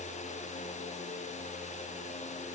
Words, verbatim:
(no speech)